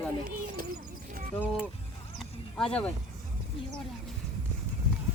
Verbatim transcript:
वाले तो आजा भाई।